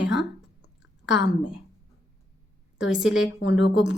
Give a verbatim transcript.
हाँ काम में, तो इसीलिए उन लोगों को